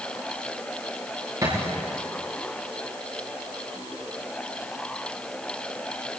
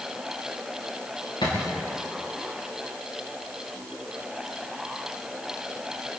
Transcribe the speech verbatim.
(no speech)